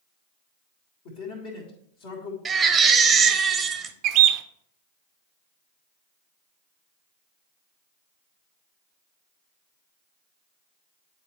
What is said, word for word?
Within a minute, Sarko...